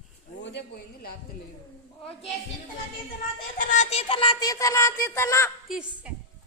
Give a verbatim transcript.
ఓదే పోయింది లేకపోతే లేదు. ఓకే తీతలా తీతలా తీతలా తీతలా తీతలా తీతలా తీస్తా.